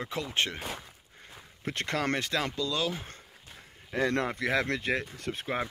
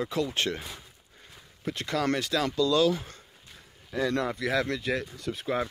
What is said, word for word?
culture. Put your comments down below, and uh, if you haven't yet, subscribe